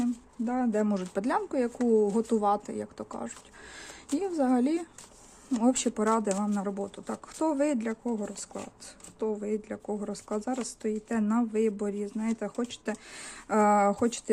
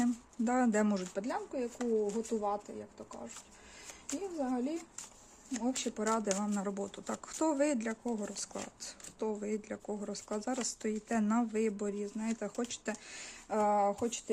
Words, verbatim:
да, де можуть подлянку яку готувати, як то кажуть. І взагалі общі поради вам на роботу. Так, хто ви, для кого розклад? Хто ви, для кого розклад? Зараз стоїте на виборі, знаєте, хочете, е, хочете